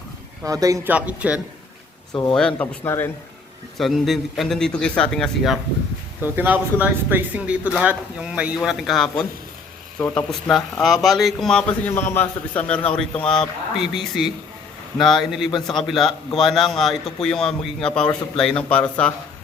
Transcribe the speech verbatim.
uh, Dine Cha Kitchen. So ayan, tapos na rin. So, and then dito guys sa ating C R. So tinapos ko na yung spacing dito lahat, yung may iwan natin kahapon. So tapos na. Uh, bali kung mapapansin yung mga master, isa meron ako rito uh, P V C na iniliban sa kabila. Gawa ng uh, ito po yung uh, magiging uh, power supply ng para sa